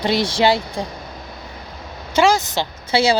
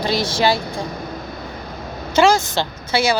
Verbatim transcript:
Приїжджайте. Траса, та я вас